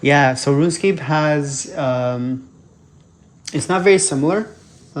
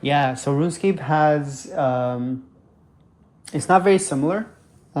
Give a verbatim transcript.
Yeah, so RuneScape has, um, it's not very similar